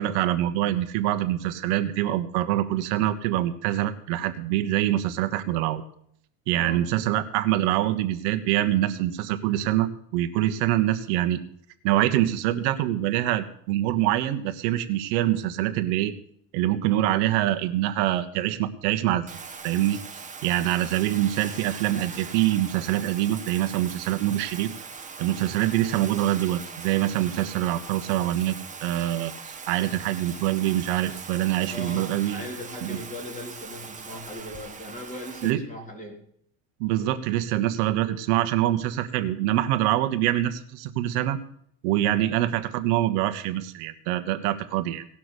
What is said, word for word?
لك على موضوع ان في بعض المسلسلات بتبقى مكرره كل سنه وبتبقى مبتذله لحد كبير زي مسلسلات احمد العوضي. يعني مسلسل احمد العوضي بالذات بيعمل نفس المسلسل كل سنه، وكل سنه الناس يعني نوعيه المسلسلات بتاعته بيبقى لها جمهور معين، بس هي مش مش هي المسلسلات اللي ايه اللي ممكن نقول عليها انها تعيش مع تعيش مع الزمن، فاهمني؟ يعني على سبيل المثال في افلام قد في مسلسلات قديمه زي مثلا مسلسلات نور الشريف، المسلسلات دي لسه موجوده لغايه دلوقتي، زي مثلا مسلسل العطار وسبع بنات، آه عائله الحاج متولي، مش عارف لا انا عايش في جلباب ابي. عائلة الحاج متولي ده لسه الناس بتسمعه لحد دلوقتي، يعني انا ابويا لسه ل- بيسمعه حاليا. بالظبط لسه الناس لغايه دلوقتي بتسمعه عشان هو مسلسل حلو، انما احمد العوضي بيعمل نفس القصه كل سنه، ويعني انا في اعتقاد ان هو ما بيعرفش يمثل، يعني ده ده, ده اعتقادي يعني.